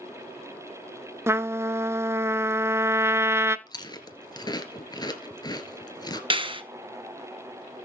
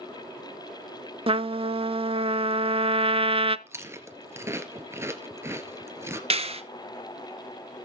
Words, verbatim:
(no speech)